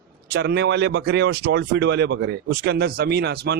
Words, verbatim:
चरने वाले बकरे और स्टॉल फीड वाले बकरे, उसके अंदर जमीन आसमान